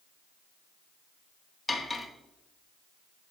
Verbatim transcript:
(no speech)